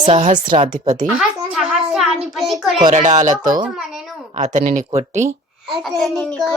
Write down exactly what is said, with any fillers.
సహస్రాధిపతి కొరడాలతో అతనిని కొట్టి